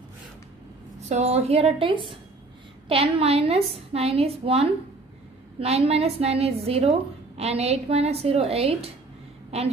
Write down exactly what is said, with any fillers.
So here it is ten minus nine is one, nine minus nine is zero, and eight minus zero eight, and